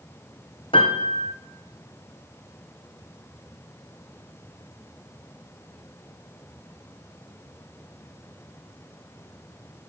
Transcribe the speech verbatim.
(no speech)